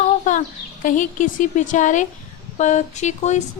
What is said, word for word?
होगा, कहीं किसी बेचारे पक्षी को इस